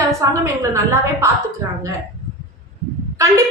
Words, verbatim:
அரசாங்கம் எங்களை நல்லாவே பாத்துக்கிறாங்க. கண்டிப்பா